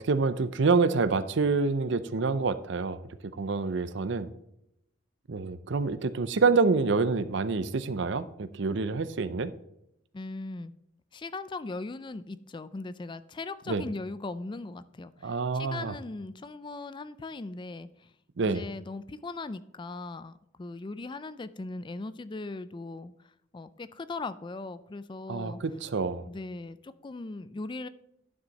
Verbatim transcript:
어떻게 보면 좀 균형을 잘 맞추는 게 중요한 것 같아요, 이렇게 건강을 위해서는. 네. 그럼 이렇게 좀 시간적인 여유는 많이 있으신가요? 이렇게 요리를 할 수 있는? 음. 시간적 여유는 있죠. 근데 제가 체력적인 네. 여유가 없는 것 같아요. 아. 시간은 충분한 편인데 이제 네. 너무 피곤하니까 그 요리하는 데 드는 에너지들도 어 꽤 크더라고요. 아 그래서 그쵸. 네 쪼끔 요리를